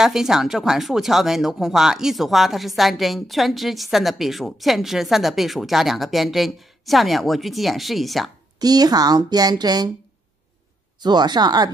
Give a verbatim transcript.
大家分享这款竖条纹镂空花，一组花它是三针，圈织三的倍数，片织三的倍数加两个边针。下面我具体演示一下。第一行边针，左上二